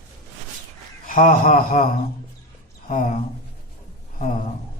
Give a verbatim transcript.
हा हा हा हा हा